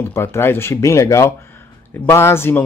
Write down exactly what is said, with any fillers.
para trás, eu achei bem legal. Base,